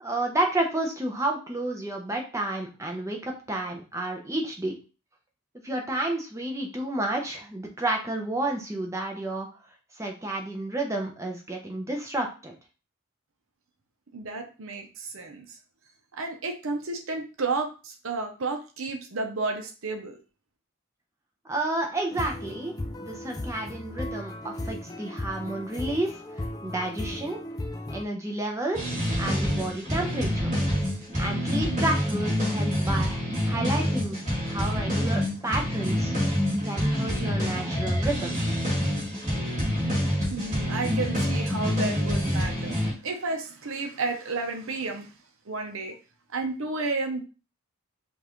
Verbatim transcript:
Uh, that refers to how close your bedtime and wake up time are each day. If your times vary too much, the tracker warns you that your circadian rhythm is getting disrupted. That makes sense. And a consistent clock, uh, clock keeps the body stable. Uh, exactly. The circadian rhythm affects the hormone release, digestion, energy levels, and the body temperature. And sleep trackers help by highlighting how regular patterns can hurt your natural rhythm. I can see how that would matter. If I sleep at eleven p m one day and two a m